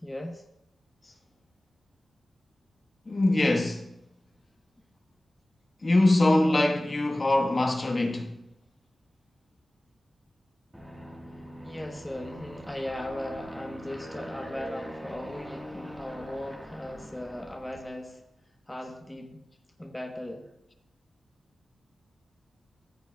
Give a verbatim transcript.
Yes. Yes, you sound like you have mastered it. Yes, um, I am. Uh, I'm just uh, aware of how it uh, work as uh, awareness half the battle.